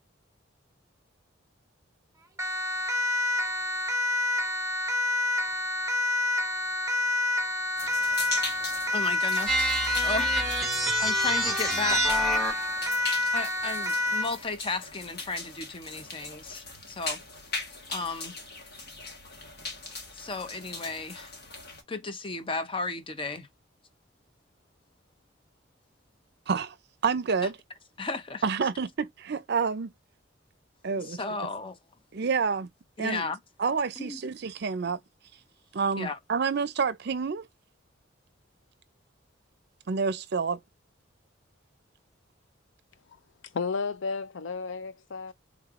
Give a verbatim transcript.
Oh my goodness. Oh, I'm trying to get back. I, I'm multitasking and trying to do too many things. So, um, so anyway, good to see you, Bev. How are you today? I'm good. um, oh, so, yeah. And, yeah. Oh, I see Susie came up. Um, yeah. And I'm going to start pinging. And there's Philip. Hello, Bev. Hello, Alexa.